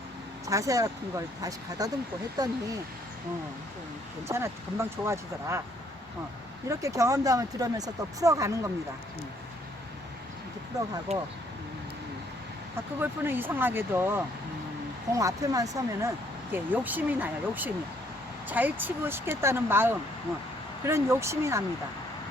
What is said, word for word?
자세 같은 걸 다시 가다듬고 했더니 어, 좀 괜찮아, 금방 좋아지더라. 어, 이렇게 경험담을 들으면서 또 풀어가는 겁니다. 음. 이렇게 풀어가고 음, 다크골프는 이상하게도 음, 공 앞에만 서면은 이게 욕심이 나요. 욕심이 잘 치고 싶겠다는 마음, 어, 그런 욕심이 납니다.